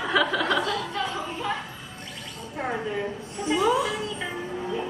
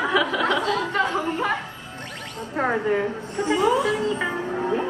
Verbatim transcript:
진짜 정말. 어떻게 알지? 도착했습니다.